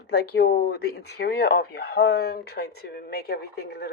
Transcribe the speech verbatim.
like your the interior of your home, trying to make everything a little